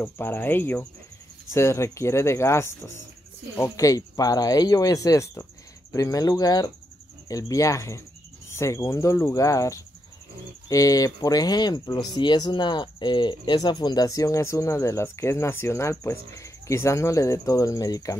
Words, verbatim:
Para ello se requiere de gastos. Sí. Ok, para ello es esto. Primer lugar, el viaje. Segundo lugar, eh, por ejemplo, si es una, eh, esa fundación es una de las que es nacional, pues quizás no le dé todo el medicamento.